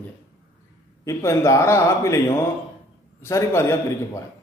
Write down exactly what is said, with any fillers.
இப்போ இந்த அரை ஆப்பிளையும் சரி பாதியாக பிரிக்க போகிறேன்.